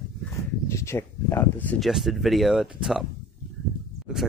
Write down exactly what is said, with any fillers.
Just check out the suggested video at the top. Looks like